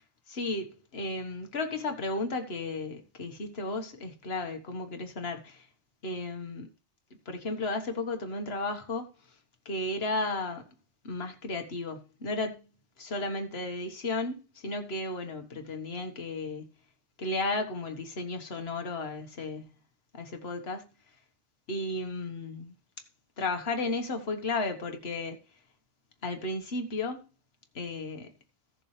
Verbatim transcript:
Sí, em, creo que esa pregunta que, que hiciste vos es clave, ¿cómo querés sonar? Em, por ejemplo, hace poco tomé un trabajo que era más creativo, no era solamente de edición, sino que, bueno, pretendían que, que le haga como el diseño sonoro a ese, a ese podcast. Y mm, trabajar en eso fue clave porque al principio... eh,